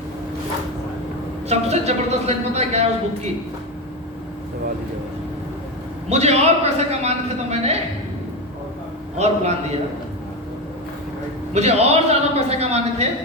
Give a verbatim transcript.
सबसे जबरदस्त लाइन पता है क्या है उस बुक की? मुझे और पैसे कमाने थे तो मैंने और प्लान दिया, मुझे और ज्यादा पैसे कमाने थे